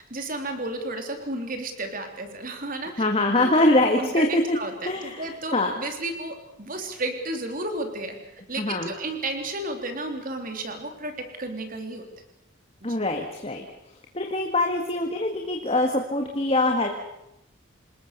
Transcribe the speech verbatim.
जैसे अब मैं बोलूँ थोड़ा-सा खून के रिश्ते पे आते हैं ज़रा, है ना? हाँ, हाँ, हाँ, हाँ, उसका टाइप राइट। क्या होता है, ठीक है? तो हाँ, ऑब्वियसली वो वो स्ट्रिक्ट ज़रूर होते हैं, लेकिन जो हाँ, इंटेंशन होते हैं ना उनका हमेशा वो प्रोटेक्ट करने का ही होता है। जी। Right, right. पर कई बार ऐसी होती है ना कि कि अ, सपोर्ट की या हेल्प